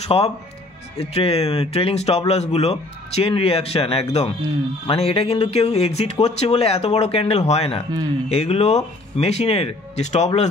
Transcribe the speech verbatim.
সব trailing stop লসগুলো chain reaction একদম, মানে এটা কিন্তু কেউ এক্সিট করছে বলে এত বড় ক্যান্ডেল হয় না, এগুলো মেশিনের যে স্টপ লস